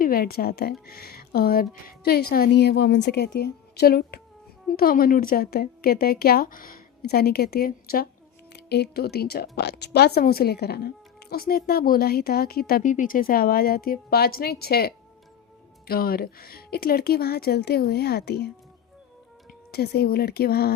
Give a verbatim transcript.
भी बैठ जाता है और जो ईशानी है वो अमन से कहती है चल उठ। तो अमन उठ जाता है, कहता है क्या? ईशानी कहती है जा एक दो तीन चार पाँच पाँच समोसे लेकर आना। उसने इतना बोला ही था कि तभी पीछे से आवाज़ आती है पाँच नहीं छः, और एक लड़की वहाँ चलते हुए आती है। जैसे ही वो लड़की वहाँ